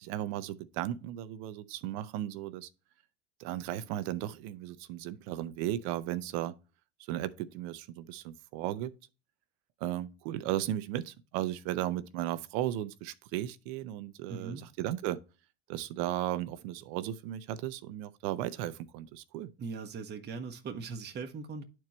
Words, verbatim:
sich einfach mal so Gedanken darüber so zu machen, so dass dann greift man halt dann doch irgendwie so zum simpleren Weg, aber wenn's da so 'ne App gibt, die mir das schon so 'n bisschen vorgibt, ähm, cool, also das nehme ich mit. Also, ich werde da mit meiner Frau so ins Gespräch gehen und, äh, Mhm. sage dir danke, dass du da 'n offenes Ohr so für mich hattest und mir auch da weiterhelfen konntest. Cool. Ja, sehr, sehr gerne. Es freut mich, dass ich helfen konnte.